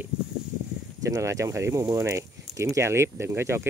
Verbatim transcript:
Cho nên là trong thời điểm mùa mưa này kiểm tra clip đừng có cho cái